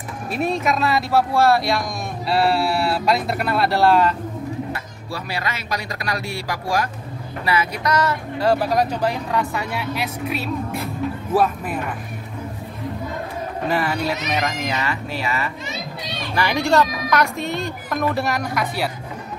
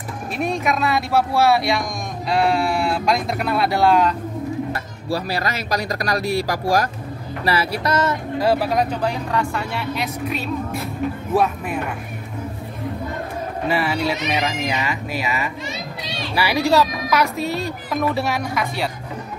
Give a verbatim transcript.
Ini karena di Papua yang uh, paling terkenal adalah buah merah yang paling terkenal di Papua. Nah, kita uh, bakalan cobain rasanya es krim buah merah. Nah, ini lihat merah nih ya, nih ya. Nah, ini juga pasti penuh dengan khasiat.